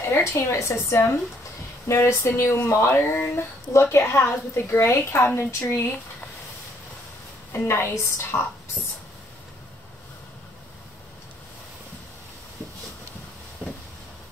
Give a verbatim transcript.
entertainment system. Notice the new modern look it has with the gray cabinetry and nice tops.